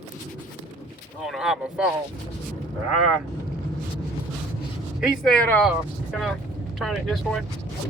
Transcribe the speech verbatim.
I don't know how my phone. Uh, he said, uh, can I turn it this way?